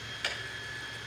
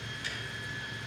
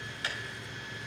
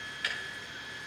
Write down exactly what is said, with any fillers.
(no speech)